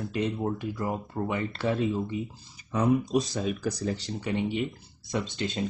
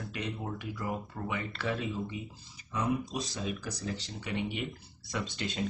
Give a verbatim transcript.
percentage voltage drop provide कर रही होगी, हम उस साइड का सिलेक्शन करेंगे सब स्टेशन